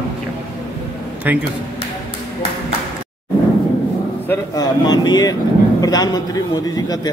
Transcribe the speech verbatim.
Thank you sir. Sir माननीय प्रधानमंत्री मोदी जी का